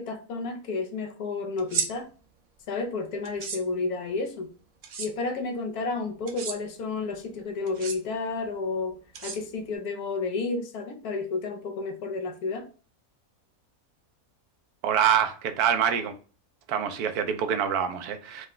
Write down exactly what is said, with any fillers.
Esta zona que es mejor no pisar, ¿sabes? Por tema de seguridad y eso. Y es para que me contaras un poco cuáles son los sitios que tengo que evitar o a qué sitios debo de ir, ¿sabes? Para disfrutar un poco mejor de la ciudad. Hola, ¿qué tal, Mari? Estamos, sí, hacía tiempo que no hablábamos, ¿eh?